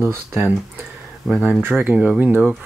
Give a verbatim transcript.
Windows ten. When I'm dragging a window